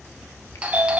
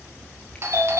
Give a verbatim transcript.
(no speech)